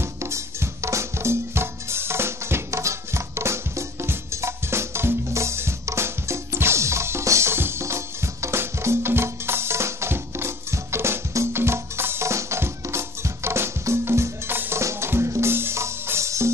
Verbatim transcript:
(no speech)